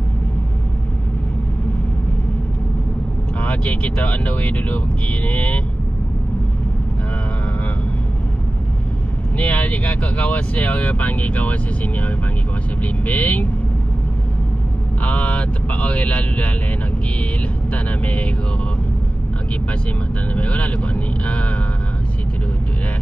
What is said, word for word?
ha, okay, kita on the way dulu pergi ni. ha, Ni adik kakak kawasan, orang panggil kawasan sini, orang panggil kawasan Belimbing. Ah, tempat orang lalu lalu nak pergi lah Tanah Merah, nak pergi Pasir Mas Tanah Merah lalu kat ni. Ah, situ duduk lah.